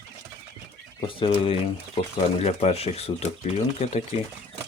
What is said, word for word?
Постелили їм по камі для перших суток пільонки такі.